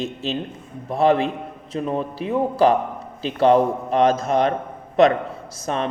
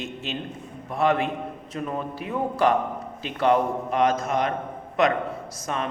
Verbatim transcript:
इन भावी चुनौतियों का टिकाऊ आधार पर शामिल